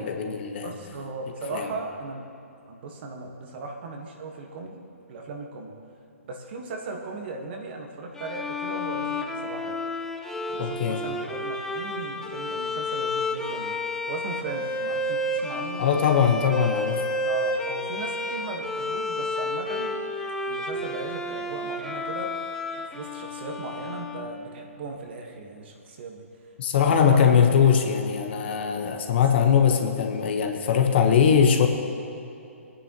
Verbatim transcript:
ما بين ال- بص هو الافلام. بصراحة أنا بص أنا م- بصراحة ماليش قوي في الكوميدي، في الأفلام الكوميدي. بس في مسلسل كوميدي أجنبي أنا اتفرجت عليه قبل كده وهو لذيذ بصراحة يعني. بشوف اوكي. مثلا في أول مرتين فيلم مسلسل لذيذ جدا يعني. هو اسمه فريندز، معرفش أنت تسمع عنه ولا اه لأ. طبعا طبعا عارف. اه هو في ناس كتير ما بتحبوش، بس عامة المسلسل بيعيشك في أجواء معينة كده، وفي وسط شخصيات معينة أنت بتحبهم في الآخر يعني الشخصيات دي. الصراحة أنا ما كملتوش يعني، أنا سمعت عنه بس ما كان يعني اتفرجت عليه شوية.